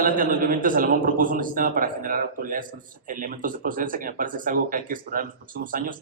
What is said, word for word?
Adelante en los noviembre Salomón propuso un sistema para generar autoridades con elementos de procedencia que me parece que es algo que hay que explorar en los próximos años.